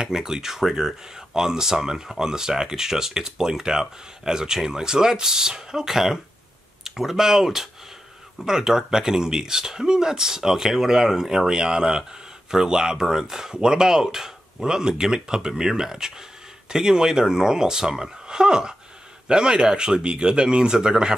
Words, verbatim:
technically trigger on the summon, on the stack. It's just, it's blinked out as a chain link. So that's, okay. What about, what about a Dark Beckoning Beast? I mean, that's, okay, what about an Ariana for Labyrinth? What about, what about in the Gimmick Puppet Mirror match? Taking away their normal summon. Huh. That might actually be good. That means that they're going to have